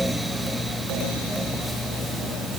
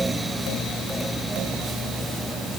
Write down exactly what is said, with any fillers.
(no speech)